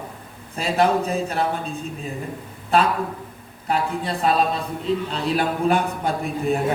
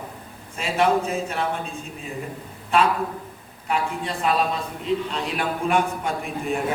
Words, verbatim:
Saya tahu saya ceramah di sini ya kan. Takut kakinya salah masukin, ah, hilang pula sepatu itu ya kan.